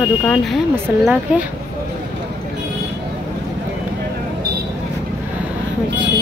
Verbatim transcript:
दुकान है मसाला के। अच्छा